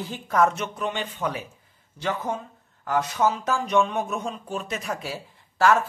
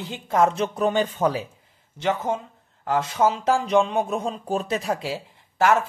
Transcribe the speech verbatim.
দৈহিক কার্যক্রমের ফলে যখন সন্তান জন্মগ্রহণ করতে থাকে তার